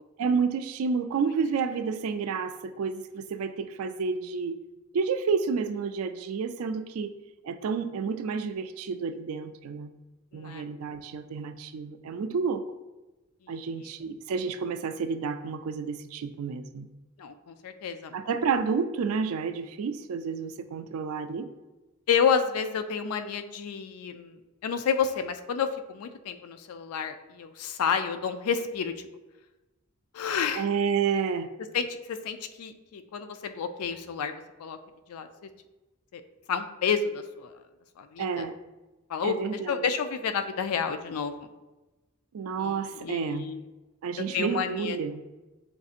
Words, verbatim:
É muito estímulo. Como viver a vida sem graça? Coisas que você vai ter que fazer de de difícil mesmo no dia a dia, sendo que é tão é muito mais divertido ali dentro, né, numa Né. realidade alternativa. É muito louco a E gente se a gente começasse a lidar com uma coisa desse tipo mesmo. Não, com certeza. Até para adulto, né, já é difícil, às vezes, você controlar ali. Eu, às vezes, eu tenho mania de eu não sei você, mas quando eu fico muito tempo no celular e eu saio, eu dou um respiro, tipo É. Você sente você sente que que quando você bloqueia o celular e você coloca ele de lado, você tipo, você sai um peso da sua da sua É, vida. Fala: é "Ufa, deixa eu verdade. deixa eu viver na vida real de novo". Nossa, é. E A eu gente tenho nem mania escolheu.